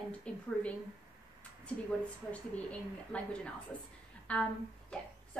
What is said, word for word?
and improving to be what it's supposed to be in language analysis. Um, yeah, so